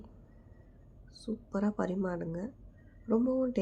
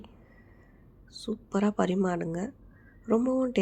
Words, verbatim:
சூப்பராக பரிமாறுங்க. ரொம்பவும்